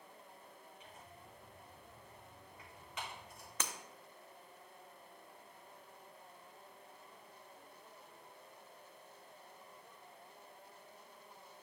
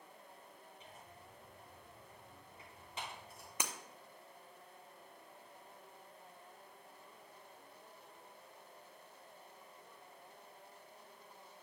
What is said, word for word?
(no speech)